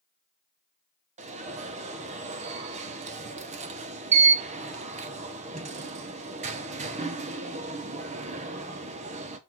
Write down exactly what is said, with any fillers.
(no speech)